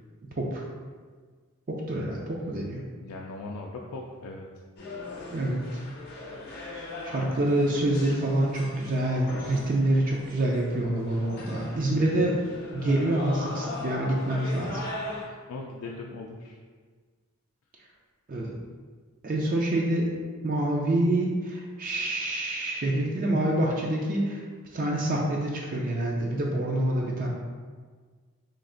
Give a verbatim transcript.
Pop. Pop'tur herhalde. Pop mu deniyor? Yani Noman orada pop. Evet. Evet. Şarkıları, sözleri falan çok güzel. Ritimleri çok güzel yapıyor adam orada. İzmir'e de geliyor aslında sık bir ara gitmemiz lazım. O gidelim olur. Ee, En son şeyde Mavi Şehir değil de Mavi Bahçe'deki bir tane sahnede çıkıyor genelde. Bir de Bornova'da bir tane.